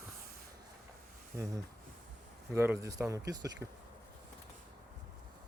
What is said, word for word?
Угу. Зараз дістану кісточки.